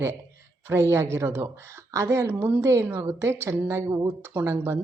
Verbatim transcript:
Fry ಆಗಿರೋದು. ಅದೇ ಅಲ್ಲಿ ಮುಂದೆ ಏನು ಆಗುತ್ತೆ, ಚೆನ್ನಾಗಿ ಊದ್ಕೊಂಡಂಗೆ ಬಂದು